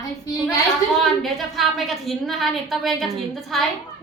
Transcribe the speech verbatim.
ให้ฟรีไงคุณแม่สาครเดี๋ยวจะพาไปกฐินนะคะเนี่ยตะเวนกฐินจะใช้